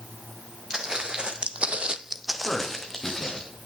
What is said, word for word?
First, you can